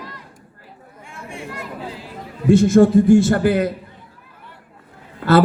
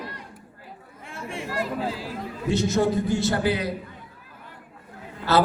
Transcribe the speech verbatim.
বিশেষ অতিথি হিসাবে